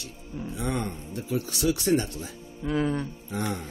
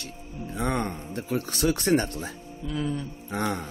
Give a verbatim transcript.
うん、でこれそういう癖になるとね、うん、うん、